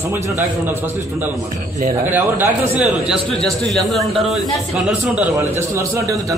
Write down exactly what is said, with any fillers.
సంబంధించిన డాక్టర్ ఉండాలి, స్పెషలిస్ట్ ఉండాలన్నమాట. అక్కడ ఎవరు డాక్టర్స్ లేరు, జస్ట్ జస్ట్ వీళ్ళందరూ ఉంటారు, నర్సులు ఉంటారు. వాళ్ళు జస్ట్ నర్సులు అంటే